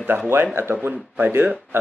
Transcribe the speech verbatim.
tahuan ataupun pada